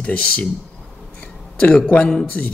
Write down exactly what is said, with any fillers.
的心。这个观自己